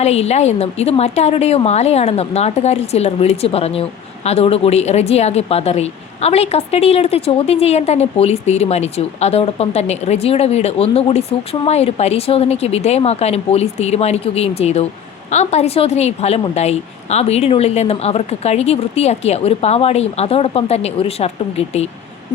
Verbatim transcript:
മാലയില്ല എന്നും ഇത് മറ്റാരുടെയോ മാലയാണെന്നും നാട്ടുകാരിൽ ചിലർ വിളിച്ചു പറഞ്ഞു. അതോടുകൂടി റെജിയാകെ പതറി. അവളെ കസ്റ്റഡിയിലെടുത്ത് ചോദ്യം ചെയ്യാൻ തന്നെ പോലീസ് തീരുമാനിച്ചു. അതോടൊപ്പം തന്നെ റെജിയുടെ വീട് ഒന്നുകൂടി സൂക്ഷ്മമായ ഒരു പരിശോധനയ്ക്ക് വിധേയമാക്കാനും പോലീസ് തീരുമാനിക്കുകയും ചെയ്തു. ആ പരിശോധനയിൽ ഫലമുണ്ടായി. ആ വീടിനുള്ളിൽ നിന്നും അവർക്ക് കഴുകി വൃത്തിയാക്കിയ ഒരു പാവാടയും അതോടൊപ്പം തന്നെ ഒരു ഷർട്ടും കിട്ടി.